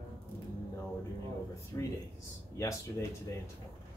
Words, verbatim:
No, we're doing it over three days. Yesterday, today, and tomorrow.